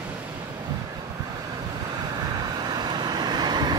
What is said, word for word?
(no speech)